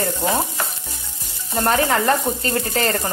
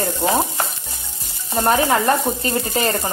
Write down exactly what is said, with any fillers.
இருக்கும். இந்த மாதிரி நல்லா குத்தி விட்டுட்டே இருக்கணும்.